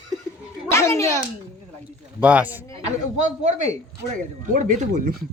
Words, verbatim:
বাস পড়বে পড়ে গেছে পড়বে তো বললু